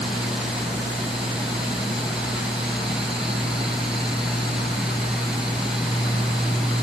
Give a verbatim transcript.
(no speech)